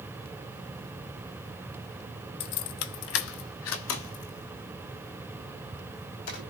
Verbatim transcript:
(no speech)